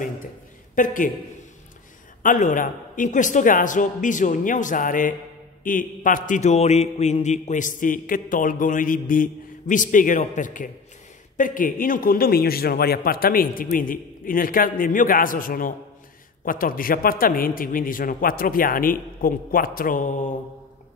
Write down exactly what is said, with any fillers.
Perché? Allora, in questo caso bisogna usare i partitori, quindi questi che tolgono i dB. Vi spiegherò perché. Perché in un condominio ci sono vari appartamenti, quindi nel, nel mio caso sono quattordici appartamenti, quindi sono quattro piani con quattro